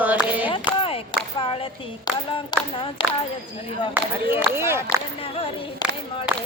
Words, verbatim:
રે તોય કપાળથી કલંક ન જાય જીવ હરી ને હરી નહીં મળે